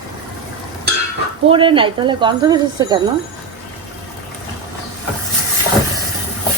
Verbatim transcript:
পরে নাই, তাহলে গন্ধ বেরোচ্ছে কেন?